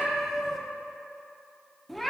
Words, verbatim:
(no speech)